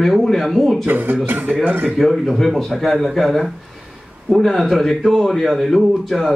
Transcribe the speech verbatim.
Me une a muchos de los integrantes que hoy los vemos acá en la cara, una trayectoria de lucha,